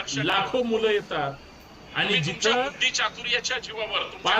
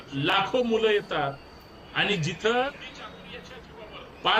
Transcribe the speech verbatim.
लाखो मुलं येतात आणि जिथं चातुर्याच्या जीवावर